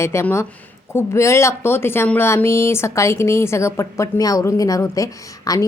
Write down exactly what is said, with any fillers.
त्यामुळं खूप वेळ लागतो, त्याच्यामुळं आम्ही सकाळी की नाही सगळं पटपट मी आवरून घेणार होते आणि